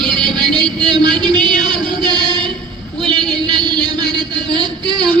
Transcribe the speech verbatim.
இறைவனுக்கு மகிமையாகுக, உலகில் நல்ல மனத்தவர்க்கு